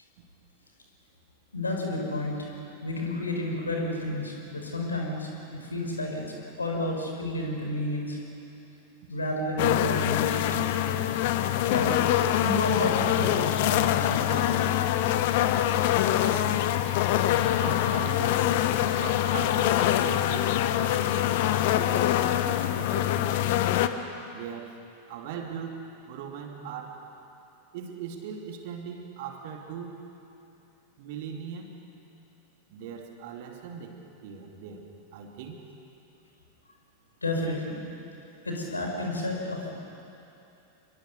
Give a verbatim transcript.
That's a good point. We can create incredible things, but sometimes it feels like it's all about speed and convenience rather than creativity. Yes, a well built Roman arch is still standing after two millennia. There's a lesson the- here, there, I think. Definitely. It's that concept of